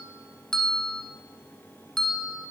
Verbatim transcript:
(no speech)